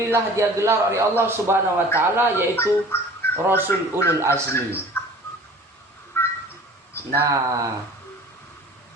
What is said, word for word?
Inilah dia gelar oleh Allah Subhanahu wa taala, yaitu Rasul Ulul Azmi. Nah,